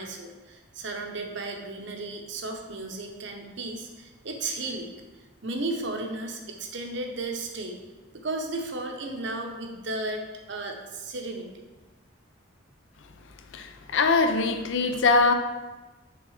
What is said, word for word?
as well. Surrounded by greenery, soft music, and peace, it's healing. Many foreigners extended their stay because they fall in love with that uh, serenity. Uh, retreats are